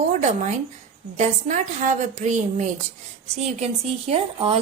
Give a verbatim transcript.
codomain does not have a pre-image. See, you can see here all